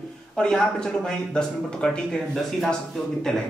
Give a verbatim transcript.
और यहाँ पे चलो भाई दस नंबर तो कट ही गए, दस ही ला सकते हो, कितने लाएंगे